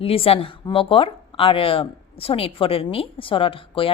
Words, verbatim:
लिजान मगर आरो सनितपुरनि शरद गयारी